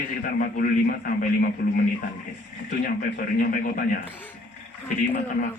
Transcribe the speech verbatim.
sekitar empat puluh lima sampai lima puluh menitan guys. Itu nyampe baru nyampe kotanya. Jadi makan waktu